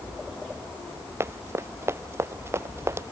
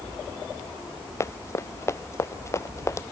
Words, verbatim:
(no speech)